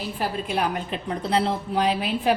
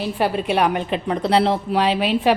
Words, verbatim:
main fabric ಎಲ್ಲ ಆಮೇಲೆ cut ಮಾಡ್ಕೊಂಡು ನಾನು ಮೈನ್ ಫ್ಯಾಬ್ರಿಕ್